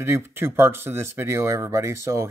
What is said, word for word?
to do two parts to this video, everybody. So